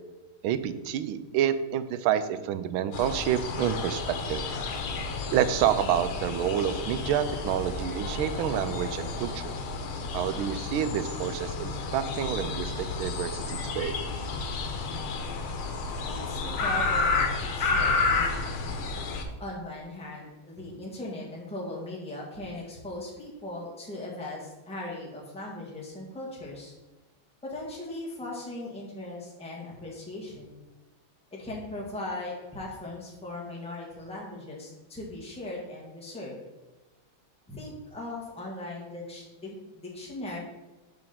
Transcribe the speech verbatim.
A P T, it implies a fundamental shift in perspective. Let's talk about the role of media and technology in shaping language and culture. How do you see these forces impacting linguistic diversity today? Well, on one hand, the internet and global media can expose people to a vast array of languages and cultures, potentially fostering interest and appreciation. It can provide platforms for minority languages to be shared and preserved. Think of online dic- dic- dictionary